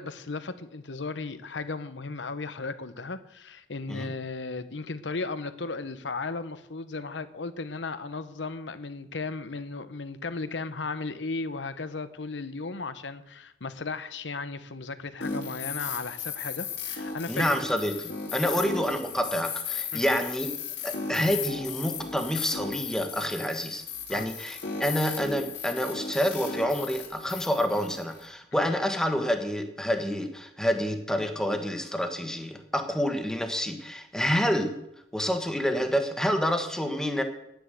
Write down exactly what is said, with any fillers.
بس لفت انتظاري حاجة مهمة أوي حضرتك قلتها، إن مهم. يمكن طريقة من الطرق الفعالة المفروض زي ما حضرتك قلت إن أنا أنظم من كام من من كام لكام هعمل إيه وهكذا طول اليوم، عشان ما أسرحش يعني في مذاكرة حاجة معينة على حساب حاجة. أنا نعم فاهم. صديقي، أنا أريد أن أقاطعك. مهم. يعني هذه نقطة مفصلية أخي العزيز. يعني أنا أنا أنا أستاذ وفي عمري خمسة وأربعين سنة، وأنا أفعل هذه هذه هذه الطريقة وهذه الاستراتيجية. أقول لنفسي: هل وصلت إلى الهدف؟ هل درست من